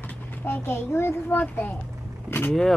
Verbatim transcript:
Make a beautiful day. Yeah.